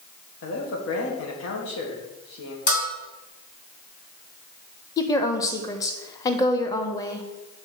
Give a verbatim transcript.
A loaf of bread and a pound of sugar, she answered. Keep your own secrets and go your own way.